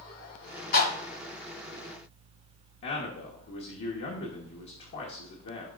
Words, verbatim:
Annabelle, who is a year younger than you, is twice as advanced.